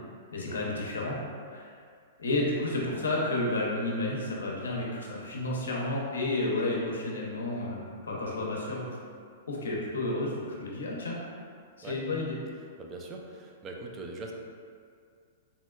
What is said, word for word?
mais c'est quand même différent et du coup, c'est pour ça que, bah, le minimalisme, ça va bien avec tout ça, financièrement et heu, ouais, émotionnellement, heu, enfin, quand je vois ma sœur, je trouve qu'elle est plutôt heureuse, donc je me dis: «Ah tiens, c'est Ouais, une bonne idée». bah, bien sûr. Bah, écoute, heu, déjà